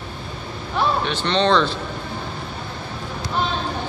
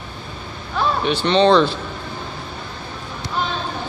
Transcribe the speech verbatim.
Oh. There's more.